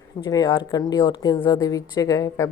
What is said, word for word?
ਜਿਵੇਂ ਆਰਕੰਡੀ ਔਰ ਤਿੰਜ਼ਾ ਦੇ ਵਿੱਚ ਹੈਗਾ ਹੈ।